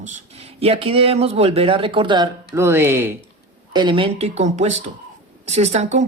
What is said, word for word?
Y aquí debemos volver a recordar lo de elemento y compuesto. Se están